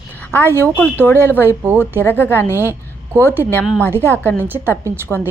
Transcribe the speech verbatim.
ఆ యువకులు తోడేలు వైపు తిరగగానే కోతి నెమ్మదిగా అక్కడి నుంచి తప్పించుకుంది.